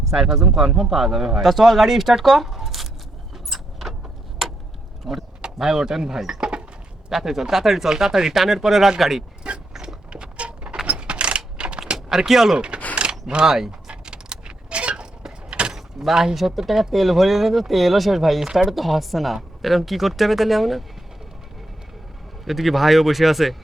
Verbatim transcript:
চার পাঁচজন কনফার্ম পাওয়া যাবে ভাই। তা চল গাড়ি স্টার্ট কর ভাই। ওঠেন ভাই, তাড়াতাড়ি চল, তাড়াতাড়ি চল, তাড়াতাড়ি। টানের পরে রাখ গাড়ি। আরে কি হলো ভাই? বাকি সত্তর টাকা তেল ভরে নিয়ে তো তেলও শেষ ভাই, স্টার্ট তো হচ্ছে না। এরকম কি করতে হবে তাহলে আমরা? এদিকে ভাইও বসে আছে।